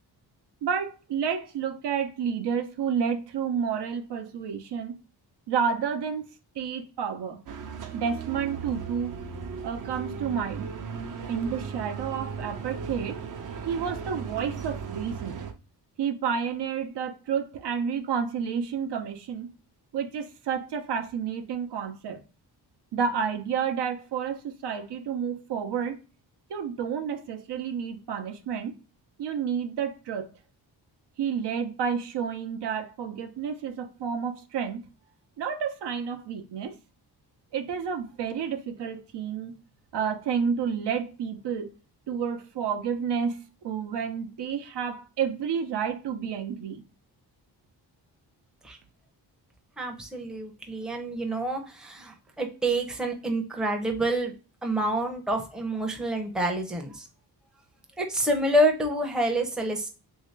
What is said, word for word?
But let's look at leaders who led through moral persuasion rather than state power. Desmond Tutu uh, comes to mind. In the shadow of apartheid, he was the voice of reason. He pioneered the Truth and Reconciliation Commission, which is such a fascinating concept. The idea that for a society to move forward, you don't necessarily need punishment, you need the truth. He led by showing that forgiveness is a form of strength, not a sign of weakness. It is a very difficult thing, uh, thing to lead people toward forgiveness when they have every right to be angry. Absolutely. And you know, it takes an incredible amount of emotional intelligence. It's similar to Haile Selassie.